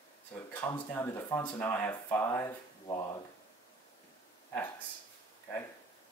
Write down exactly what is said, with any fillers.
So it comes down to the front, so now I have five log x, okay?